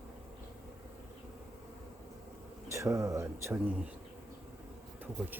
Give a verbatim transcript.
천천히 톡을 쥐